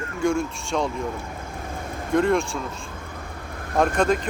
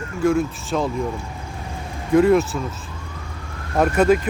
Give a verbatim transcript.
görüntüsü alıyorum. Görüyorsunuz. Arkadaki